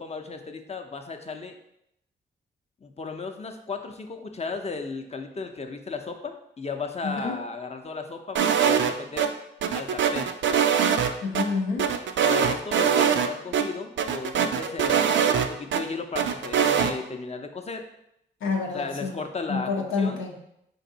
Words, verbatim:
tomar lucha esterista, vas a echarle por lo menos unas cuatro o cinco cucharadas del caldito del que herviste la sopa y ya vas a uh-huh. agarrar toda la sopa para meter al sartén. Uh-huh. Esto está cocido, un poquito de hielo para que terminar de cocer. Ah, o sea, les corta la cocción. Okay.